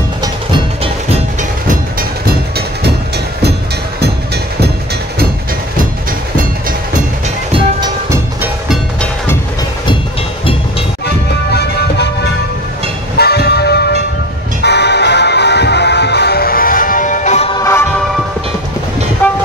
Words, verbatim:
(no speech)